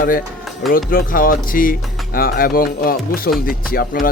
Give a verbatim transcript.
রৌদ্র খাওয়াচ্ছি এবং গোসল দিচ্ছি। আপনারা